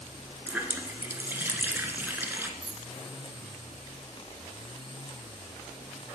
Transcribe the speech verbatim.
(no speech)